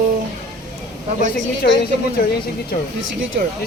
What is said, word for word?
Tapos signature, yung signature, yung signature. Yung signature.